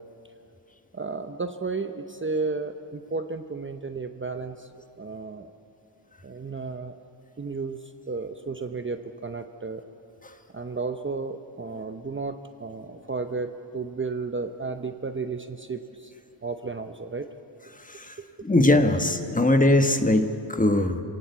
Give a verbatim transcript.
Uh, that's why it's uh, important to maintain a balance uh, in, uh, in use uh, social media to connect uh, and also uh, do not uh, forget to build uh, deeper relationships offline also, right? Yes, nowadays, like uh,